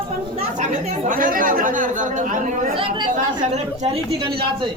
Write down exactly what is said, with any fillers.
चारी ठिकाणी जायचंय.